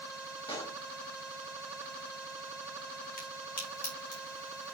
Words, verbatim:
(no speech)